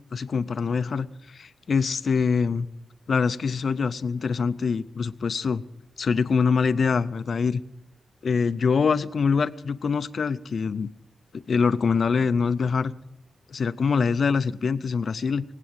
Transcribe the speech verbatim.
así como para no dejar. Este, la verdad es que sí se oye bastante interesante y por supuesto se oye como una mala idea, ¿verdad? Ir. Eh, yo, así como un lugar que yo conozca, el que eh, lo recomendable no es viajar, sería como la isla de las serpientes en Brasil.